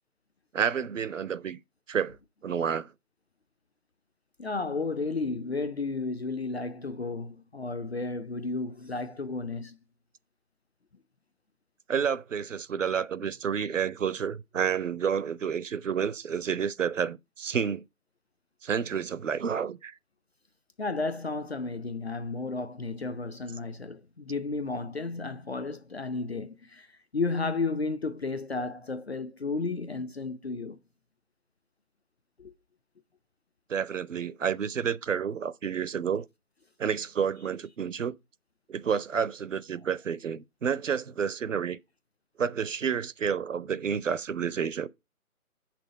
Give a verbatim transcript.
I haven't been on the big trip in a while. Yeah, oh really? Where do you usually like to go? Or where would you like to go next? I love places with a lot of history and culture. I'm drawn into ancient ruins and cities that have seen centuries of life. Yeah, that sounds amazing. I'm more of nature person myself. Give me mountains and forest any day. You have you been to place that felt truly ancient to you? Definitely. I visited Peru a few years ago and explored Machu Picchu. It was absolutely breathtaking. Not just the scenery, but the sheer scale of the Inca civilization.